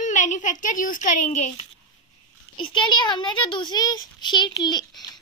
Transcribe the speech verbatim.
Manufacture use करेंगे। इसके लिए हमने जो दूसरी शीट